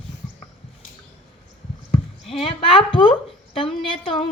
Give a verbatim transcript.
હે બાપુ, તમને તો હું